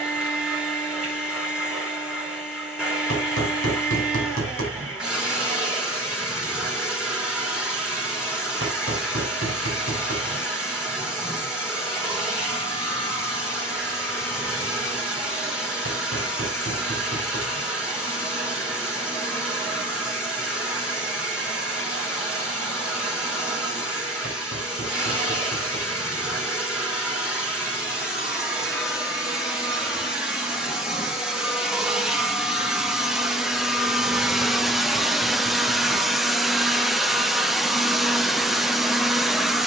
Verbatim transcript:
(no speech)